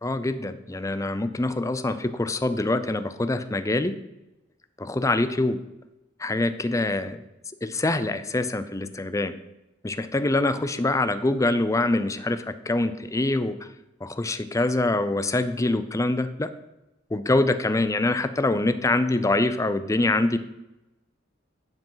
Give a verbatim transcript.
آه جدًا، يعني أنا ممكن آخُد أصلًا في كورسات دلوقتي أنا باخُدها في مجالي، باخُدها على اليوتيوب، حاجات كده س سهلة أساسًا في الاستخدام، مش محتاج اللي أنا أخُش بقى على جوجل وأعمل مش عارف account إيه و وأخُش كذا وأسجّل والكلام ده، لأ، والجودة كمان، يعني أنا حتى لو النت عندي ضعيف أو الدنيا عندي